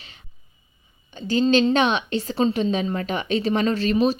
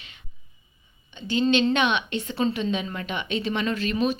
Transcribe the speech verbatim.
దీని నిండా ఇసుకుంటుందనమాట. ఇది మనం రిమూవ్